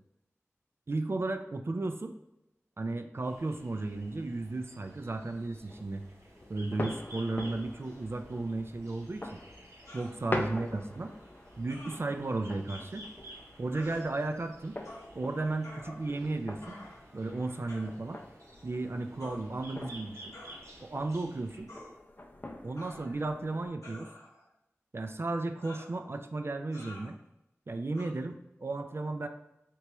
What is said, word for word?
İlk olarak oturuyorsun. Hani kalkıyorsun hoca gelince yüzde yüz saygı. Zaten bilirsin şimdi dövüş sporlarında birçok uzak doğu menşeli olduğu için boks haricinde en azından büyük bir saygı var hocaya karşı. Hoca geldi, ayağa kalktın. Orada hemen küçük bir yemin ediyorsun. Böyle on saniyelik falan. Bir hani kural gibi, andımız gibi düşün. O anda okuyorsun. Ondan sonra bir antrenman yapıyoruz. Yani sadece koşma, açma, gelme üzerine. Yani yemin ederim o antrenman ben